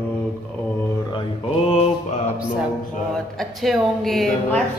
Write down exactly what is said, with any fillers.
और I hope आप लोग बहुत अच्छे होंगे, मस्त